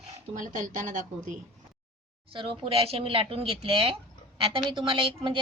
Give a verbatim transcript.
तुम्हाला तळताना दाखवते. सर्व पुऱ्या अशा मी लाटून घेतल्या आहे. आता मी तुम्हाला एक म्हणजे